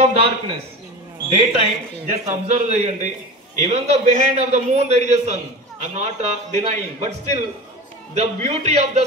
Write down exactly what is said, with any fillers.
of darkness. Daytime, just observe the country. Even the behind of the moon there is a sun. I'm not uh, denying, but still the beauty of the